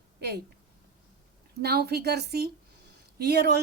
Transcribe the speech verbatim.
eight. Now figure C. Here also